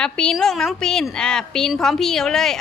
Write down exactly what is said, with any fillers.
อ่ะปีนลูกน้องปีนอ่ะปีนพร้อมพี่เขาเลย